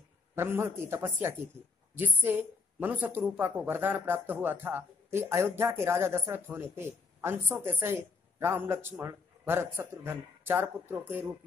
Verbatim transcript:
ब्रह्म की तपस्या की थी, जिससे मनुष्य रूपा को वरदान प्राप्त हुआ था कि अयोध्या के राजा दशरथ होने पे अंशों के सहित राम, लक्ष्मण, भरत, शत्रुघ्न चार पुत्रों के रूप